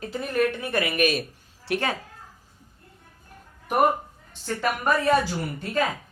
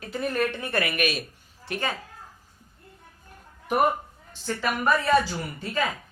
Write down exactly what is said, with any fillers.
इतनी लेट नहीं करेंगे ये, ठीक है। तो सितंबर या जून, ठीक है,